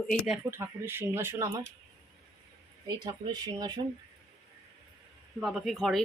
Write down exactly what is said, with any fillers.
এই দেখো ঠাকুরের সিংহাসন আমার, এই ঠাকুরের সিংহাসন বাবাকে ঘরেই